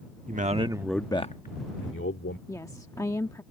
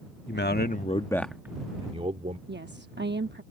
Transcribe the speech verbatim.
He mounted and rode back, and the old woman... Yes, I am...